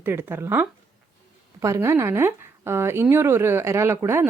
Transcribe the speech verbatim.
எடுத்துடலாம். பாருங்கள், நான் இன்னொரு ஒரு இறாலை கூட